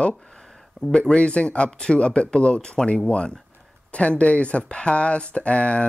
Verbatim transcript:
raising up to a bit below twenty-one. ten days have passed and